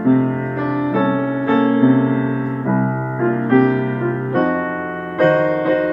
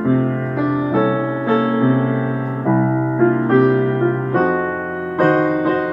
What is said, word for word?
(no speech)